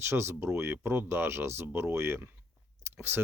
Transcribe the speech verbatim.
зброї, продажа зброї, все